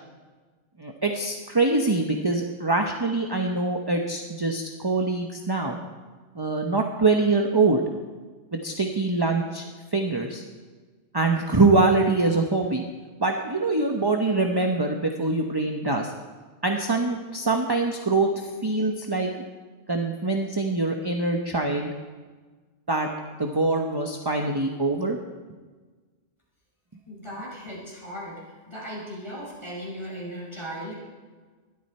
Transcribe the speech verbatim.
It's crazy because rationally I know it's just colleagues now, uh, not twelve year old with sticky lunch fingers and cruelty as a hobby. But you know your body remember before your brain does. And some sometimes growth feels like convincing your inner child that the war was finally over. That hits hard. The idea of telling your inner child